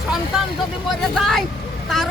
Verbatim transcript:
সন্তান যদি মরে যায় তার